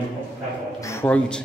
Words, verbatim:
protein.